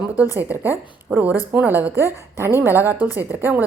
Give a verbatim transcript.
கம்புத்தூள் சேர்த்துருக்கேன். ஒரு ஒரு ஸ்பூன் அளவுக்கு தனி மிளகாத்தூள் சேர்த்துருக்கேன். உங்களுக்கு